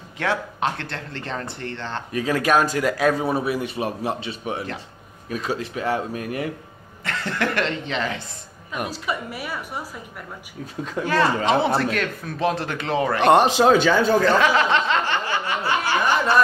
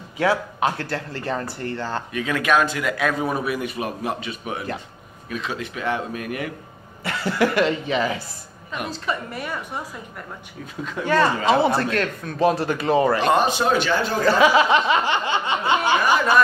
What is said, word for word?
Yep, I could definitely guarantee that. You're going to guarantee that everyone will be in this vlog, not just Buttons? Yep. You're going to cut this bit out with me and you? Yes. That oh. means cutting me out as well, thank you very much. You can cut yeah, Wanda I out, want to me. give Wanda the glory. Oh, sorry, James. I'll get off. No, no.